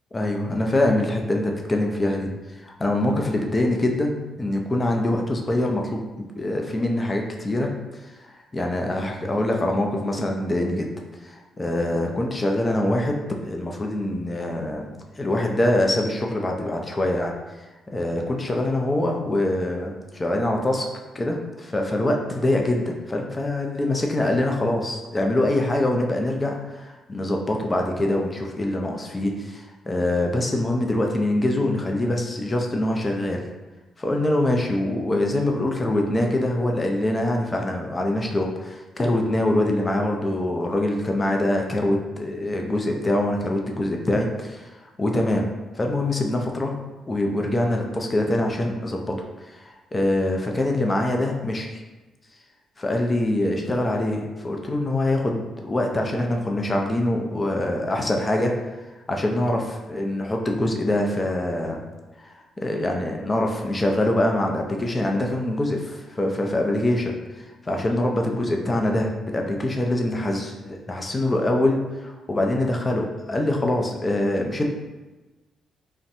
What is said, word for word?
ايوه انا فاهم الحته اللي انت بتتكلم فيها دي. انا من الموقف اللي بيضايقني جدا ان يكون عندي وقت صغير مطلوب فيه مني حاجات كتيره. يعني أحك- اقول لك على موقف مثلا ضايقني جدا. آه كنت شغال انا وواحد، المفروض ان آه الواحد ده ساب الشغل بعد بعد شويه يعني. آه كنت شغال انا وهو وشغالين على تاسك كده. ف- فالوقت ضيق جدا، ف- فاللي ماسكنا قال لنا خلاص اعملوا اي حاجه ونبقى نرجع نظبطه بعد كده ونشوف ايه اللي ناقص فيه. آه بس المهم دلوقتي ننجزه ونخليه بس جاست ان هو شغال. فقلنا له ماشي، وزي ما بنقول كروتناه كده، هو اللي قال لنا يعني، فاحنا ما عليناش لوم. كروتناه، والواد اللي معاه برضه الراجل اللي كان معاه ده كروت الجزء بتاعه وانا كروت الجزء بتاعي وتمام. فالمهم سيبناه فترة و- ورجعنا للتاسك ده تاني عشان نظبطه. آه، فكان اللي معايا ده مشي، فقال لي اشتغل عليه. فقلت له ان هو هياخد وقت عشان احنا ما كناش عاملينه آه، احسن حاجة، عشان نعرف نحط الجزء ده في يعني نعرف نشغله بقى مع الابليكيشن. يعني ده كان جزء في في, في ابليكيشن. فعشان نربط الجزء بتاعنا ده بالابليكيشن لازم نحز نحسنه له الاول وبعدين ندخله. قال لي خلاص آه، مش انت.